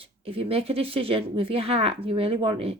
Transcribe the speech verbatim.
if you make a decision with your heart and you really want it,